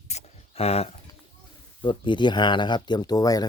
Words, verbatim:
หารถปีที่หานะครับเตรียมตัวไว้นะ